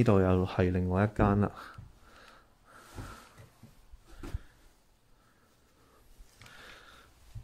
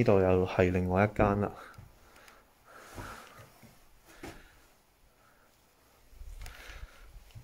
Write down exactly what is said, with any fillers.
呢度又係另外一間啦。